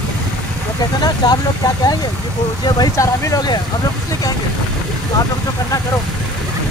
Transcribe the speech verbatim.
तो कहते हैं ना चार लोग क्या कहेंगे, ये वही चार हम ही लोग हैं, हम लोग कुछ नहीं कहेंगे, आप लोग जो करना करो।